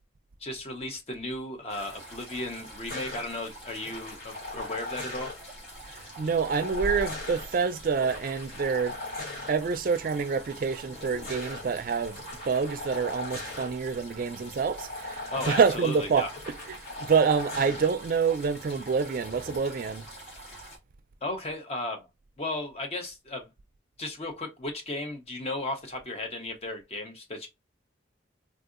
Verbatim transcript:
just released the new uh, Oblivion remake. I don't know, are you aware of that at all? No, I'm aware of Bethesda and their ever so charming reputation for games that have bugs that are almost funnier than the games themselves. Oh, absolutely, the yeah. But um, I don't know them from Oblivion. What's Oblivion? Okay, uh, well, I guess, uh, just real quick, which game, do you know off the top of your head any of their games that you...